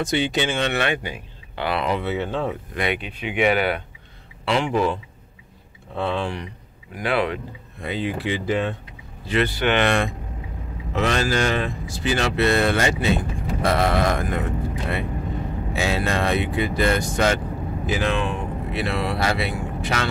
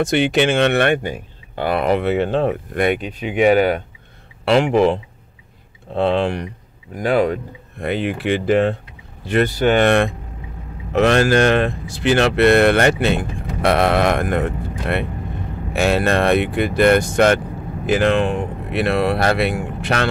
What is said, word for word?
So you can run Lightning uh, over your node. Like if you get a humble um, node, uh, you could uh, just uh, run, uh, spin up a Lightning uh, node, right? And uh, you could uh, start, you know, you know, having channels.